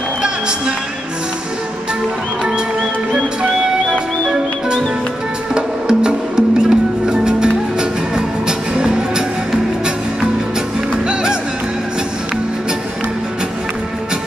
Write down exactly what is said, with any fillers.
That's nice.